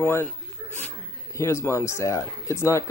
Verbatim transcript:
Everyone, here's Mom's sad. It's not